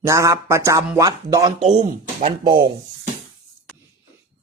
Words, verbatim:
นะครับประจำวัดดอนตูมบ้านโป่ง